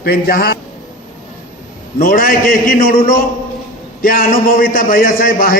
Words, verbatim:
पेंजहा नोडाय केकी नोडुलो त्या अनुभविता भैयासाहेब आहे.